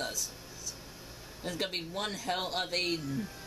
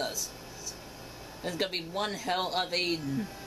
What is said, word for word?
There's gonna be one hell of a